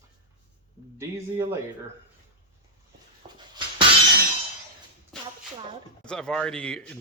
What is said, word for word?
Deezy you later. That's loud. I've already